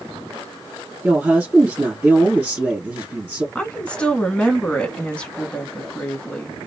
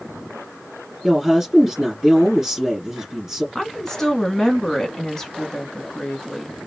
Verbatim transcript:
Your husband is not the only slave that has been sold. I can still remember it, answered Rebecca gravely.